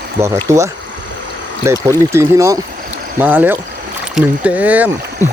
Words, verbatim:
บอกหลายตัวได้ผลจริงๆพี่น้องมาแล้วหนึ่งเต็ม